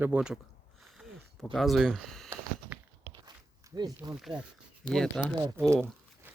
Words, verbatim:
Грибочок. Показую. Є, так? О!